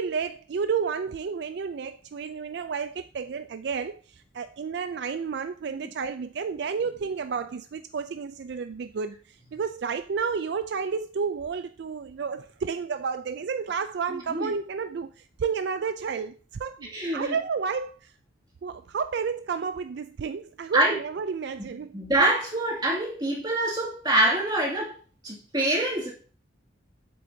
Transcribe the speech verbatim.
let you do one thing when your next when, when your wife get pregnant again uh, in the nine month when the child became, then you think about this which coaching institute would be good, because right now your child is too old to you know think about that. He's in class one. Come on, you cannot do think another child. So I don't know why how parents come up with these things. I would I never imagine. That's what I mean. People are so paranoid. No? Parents